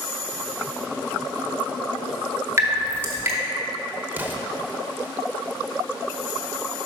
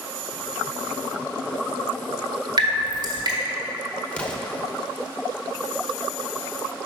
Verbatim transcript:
(no speech)